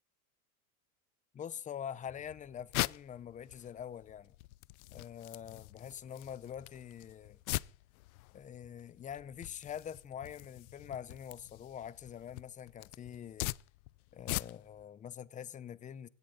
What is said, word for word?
بص، هو حاليا الافلام ما بقتش زي الاول يعني. أه بحس ان هم دلوقتي أه يعني مفيش هدف معين من الفيلم عايزين يوصلوه، عكس زمان مثلا كان في أه مثلا تحس ان في